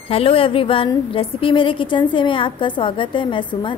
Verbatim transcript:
Hello everyone, recipe मेरे kitchen से में आपका स्वागत है। मैं सुमन